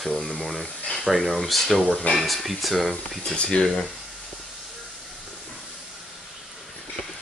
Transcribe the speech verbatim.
feel in the morning. Right now I'm still working on this pizza. Pizza's here.